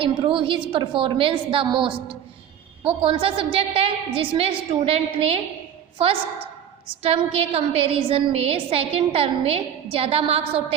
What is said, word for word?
Improve his performance the most. वो कौन सा सब्जेक्ट है जिसमें स्टूडेंट ने फर्स्ट टर्म के कंपैरिजन में सेकंड टर्म में ज़्यादा मार्क्स ऑब्टेन